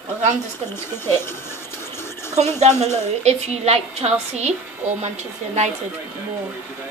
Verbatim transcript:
I'm just going to skip it. Comment down below if you like Chelsea or Manchester United more.